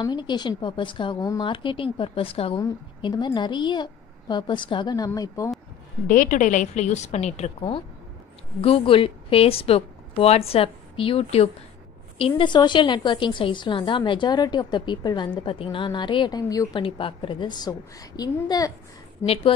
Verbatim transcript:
Communication பர்பஸ்க்காகவும் marketing பர்பஸ்க்காகவும் இந்த மாதிரி நிறைய பர்பஸ்க்காக நம்ம இப்போது டே டு டே லைஃப்பில் யூஸ் பண்ணிகிட்ருக்கோம். கூகுள், ஃபேஸ்புக், வாட்ஸ்அப், யூடியூப் இந்த சோஷியல் நெட்வொர்க்கிங் சைட்ஸ்லாம் தான் மெஜாரிட்டி ஆஃப் த பீப்புள் வந்து பார்த்திங்கன்னா நிறைய டைம் வியூ பண்ணி பார்க்குறது. ஸோ இந்த நெட்வொர்க்